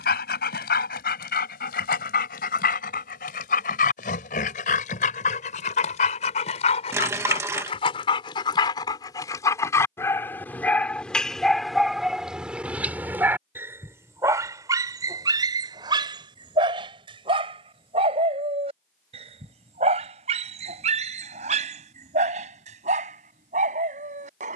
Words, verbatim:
(no speech)